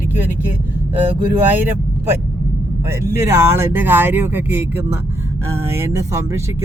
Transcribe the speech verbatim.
ശരിക്കും എനിക്ക് ഗുരുവായൂരപ്പൻ വലിയൊരാൾ, എൻ്റെ കാര്യമൊക്കെ കേൾക്കുന്ന, എന്നെ സംരക്ഷിക്കുന്ന